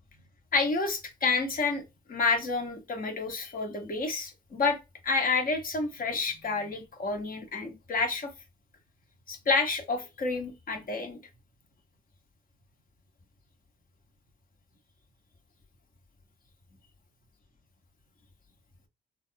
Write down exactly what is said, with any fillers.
I used cans and Marzone tomatoes for the base, but I added some fresh garlic, onion, and splash of splash of cream at the end.